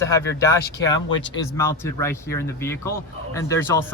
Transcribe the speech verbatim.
to have your dash cam, which is mounted right here in the vehicle. And there's also